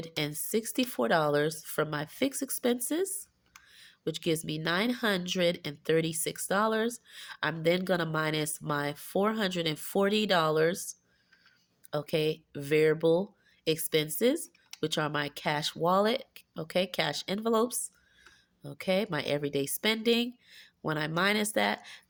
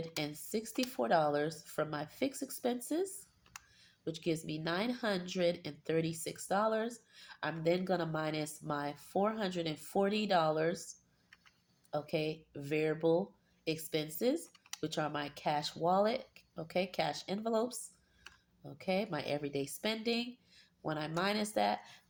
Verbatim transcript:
sixty-four dollars from my fixed expenses, which gives me nine hundred thirty-six dollars. I'm then going to minus my four hundred forty dollars, okay, variable expenses, which are my cash wallet, okay, cash envelopes, okay, my everyday spending. When I minus that,